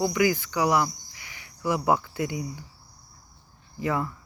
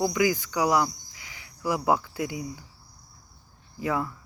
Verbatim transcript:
побризкала флебактерин я.